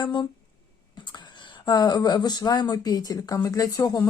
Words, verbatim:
Вишиваємо петельками. Для цього ми